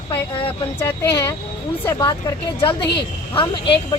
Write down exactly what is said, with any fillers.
पंचायतें हैं उनसे बात करके जल्द ही हम एक